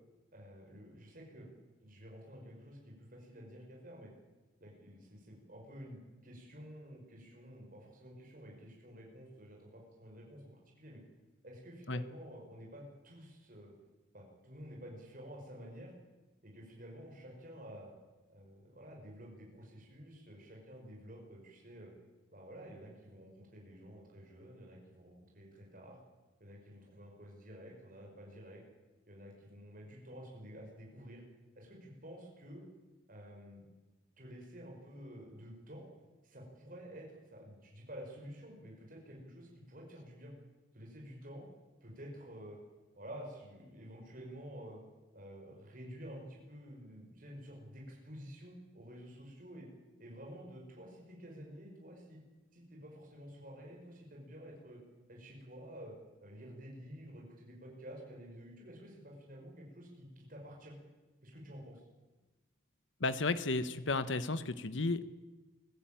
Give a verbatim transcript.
Euh, le- je sais que je vais rentrer dans quelque chose qui est plus facile à dire qu'à faire, mais la- c'est c'est un peu une question, question, pas forcément question, mais question-réponse, j'attends pas forcément une réponse en particulier, mais est-ce que Ouais. finalement, on n'est pas tous, euh, enfin, tout le monde n'est pas différent à sa manière, et que finalement, chacun a, euh, voilà, développe des processus, euh, chacun développe, tu sais, euh, bah voilà, il y en a qui vont rencontrer des gens très jeunes, il y en a qui vont rencontrer très tard, il y en a qui vont trouver un poste direct, il y en a pas direct. Il y en a qui vont mettre du temps à se, dé- à se découvrir. Est-ce que tu penses que euh, te laisser un peu de temps, ça pourrait être, ça, tu dis pas la solution, mais peut-être quelque chose qui pourrait te faire du bien? Te laisser du temps, peut-être, euh, voilà, si- éventuellement euh, euh, réduire un petit peu, euh, tu sais, une sorte d'exposition aux réseaux sociaux et, et vraiment de toi si t'es casanier, toi si, si t'es pas forcément soirée, toi si t'aimes bien être, être chez toi, euh, Heu, lire des livres, écouter des podcasts, regarder des vidéos YouTube, est-ce que c'est pas finalement quelque chose qui qui t'appartient? Qu'est-ce que tu en penses? Bah, c'est vrai que c'est super intéressant ce que tu dis.